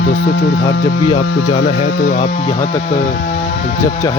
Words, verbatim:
दोस्तों चूड़धार जब भी आपको जाना है तो आप यहाँ तक जब चाहें